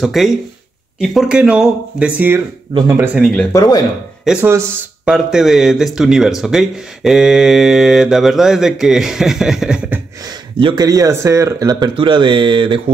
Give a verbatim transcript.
¿ok? Y por qué no decir los nombres en inglés. Pero bueno, eso es parte de, de este universo, ¿ok? Eh, la verdad es de que yo quería hacer la apertura de, de